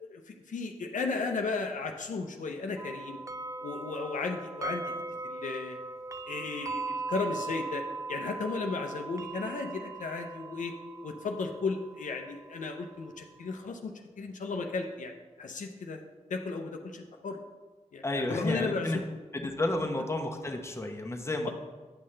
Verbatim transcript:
في في أنا أنا بقى عكسهم شوية، أنا كريم و و وعندي وعندي حتّة ال آآ الكرم الزايد ده، يعني حتى هُم لمّا عزموني كان عادي الأكل عادي وإيه، واتفضل كُل، يعني أنا قُلت متشكرين، خلاص متشكرين إن شاء الله ما كلت يعني، حسيت كده تاكل أو ما تاكلش أنت حُر، يعني أيوه، رغم إن أنا يعني معزوم. بالن بالنسبة لهم الموضوع مختلف شوية، مش زي ب مصر.